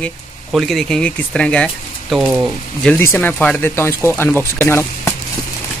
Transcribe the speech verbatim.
खोल के देखेंगे किस तरह का है। तो जल्दी से मैं फाड़ देता हूँ इसको, अनबॉक्स करने वाला हूँ।